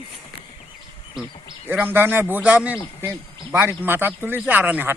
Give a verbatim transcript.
এরম ধরনের বোঝা আমি বাড়ির মাথার তুলেছি আর আমি হাঁটতে